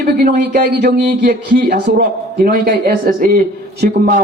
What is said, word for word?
Kinong hikay ki jongi ki khi asurok kinong hikay S S A Shikumao